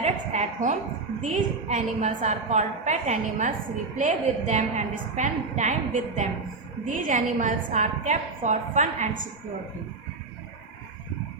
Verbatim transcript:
at home. These animals are called pet animals. We play with them and spend time with them. These animals are kept for fun and security.